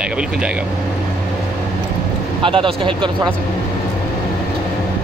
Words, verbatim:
जाएगा, बिल्कुल जाएगा। आधा आधा उसका हेल्प करो थोड़ा सा।